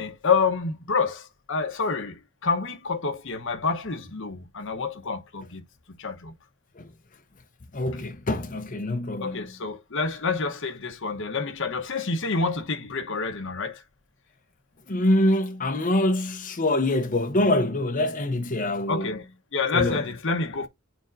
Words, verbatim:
Um, bros, uh, sorry, can we cut off here? My battery is low and I want to go and plug it to charge up. Okay, okay, no Okay, problem. so let's let's just save this one there. Let me charge up. Since you say you want to take break already now, right? Mm, I'm not sure yet, but don't worry, though. Let's end it here. I Okay. will Yeah, let's follow end up. it. Let me go